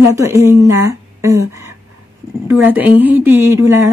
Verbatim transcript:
แล้วตัวเองนะเออดูแลตัวเองให้ดีดูแล